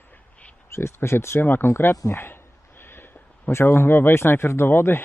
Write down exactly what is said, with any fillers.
Wszystko się trzyma konkretnie. Musiałbym chyba wejść najpierw do wody